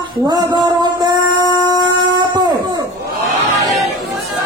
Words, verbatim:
Wabarakatuh.